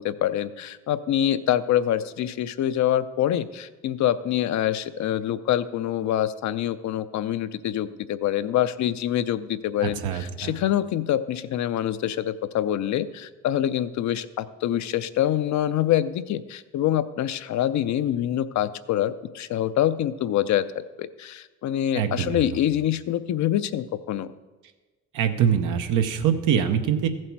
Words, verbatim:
করতে পারেন। আপনি তারপরে ভার্সিটি শেষ হয়ে যাওয়ার পরে কিন্তু আপনি আ সে আ লোকাল কোনো বা স্থানীয় কোনো কমিউনিটিতে যোগ দিতে পারেন বা আসলে জিমে যোগ দিতে পারেন। আচ্ছা, আচ্ছা। সেখানেও কিন্তু আপনি সেখানের মানুষদের সাথে কথা বললে তাহলে কিন্তু বেশ আত্মবিশ্বাসটাও উন্নয়ন হবে একদিকে এবং আপনার সারাদিনে বিভিন্ন কাজ করার উৎসাহটাও কিন্তু বজায় থাকবে। মানে একদম, আসলেই একদম। এই জিনিসগুলো কি ভেবেছেন কখনো? একদমই না। আসলে সত্যিই আমি কিন্তু